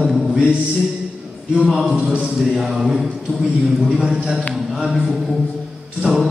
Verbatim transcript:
wese niyo mpamvu twese imbere yawe tukwinginga ngo niba hari icyatuma umwami kuko tutabona